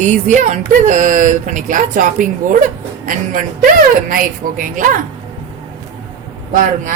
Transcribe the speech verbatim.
ஈஸியா வந்துட்டு இது பண்ணிக்கலாம். சாப்பிங் போர்டு அண்ட் வந்துட்டு நைஃப். ஓகேங்களா, பாருங்க